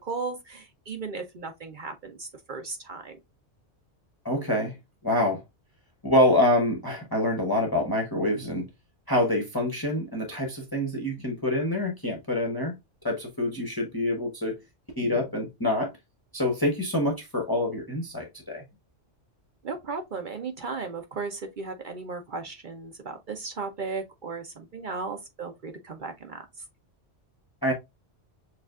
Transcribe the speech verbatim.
calls, even if nothing happens the first time. Okay. Wow. Well, um, I learned a lot about microwaves and how they function and the types of things that you can put in there and can't put in there, types of foods you should be able to heat up and not. So thank you so much for all of your insight today. No problem, anytime. Of course, if you have any more questions about this topic or something else, feel free to come back and ask. I